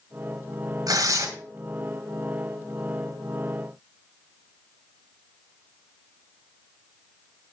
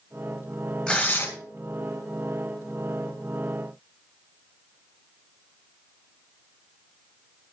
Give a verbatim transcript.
(no speech)